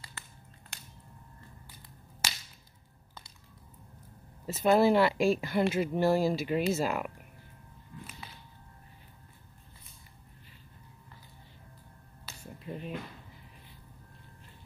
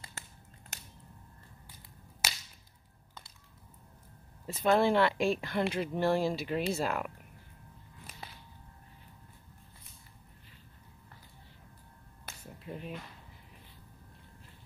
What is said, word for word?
It's finally not eight hundred million degrees out. So pretty.